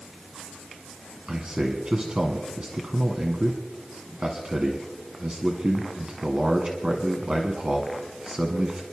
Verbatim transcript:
I say, just tell me, is the Colonel angry? Asked Teddy, as looking into the large, brightly lighted hall, suddenly